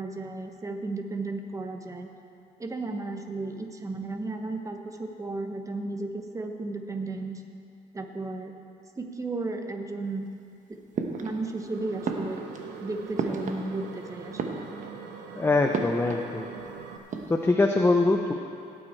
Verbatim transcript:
যায়, self independent করা যায়, এটাই আমার আসলে ইচ্ছা। মানে আমি আগামী পাঁচ বছর পর হয়তো আমি নিজেকে সেলফ ইন্ডিপেন্ডেন্ট, তারপর সিকিউর একজন মানুষ হিসেবেই আসলে দেখতে চাই এবং বলতে চাই আসলে। একদম একদম। তো ঠিক আছে বন্ধু।